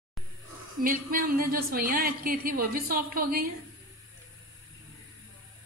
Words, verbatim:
Milk में हमने जो सवैयां ऐड की थी वो भी सॉफ्ट हो गई हैं।